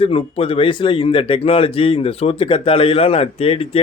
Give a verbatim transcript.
முப்பது வயசில் இந்த டெக்னாலஜி இந்த சோத்து கத்தாழையெல்லாம் நான் தேடி தேடி